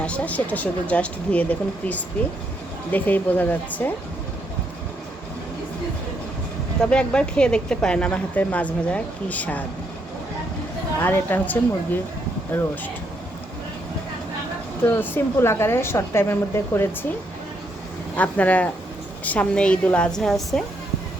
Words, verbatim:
আসা, সেটা শুধু জাস্ট ধুয়ে দেখুন ক্রিস্পি, দেখেই বোঝা যাচ্ছে। তবে একবার খেয়ে দেখতে পারেন আমার হাতের মাছ ভাজা কি স্বাদ। আর এটা হচ্ছে মুরগির রোস্ট। তো সিম্পল আকারে শর্ট টাইমের মধ্যে করেছি। আপনারা সামনে ঈদুল আজহা আছে,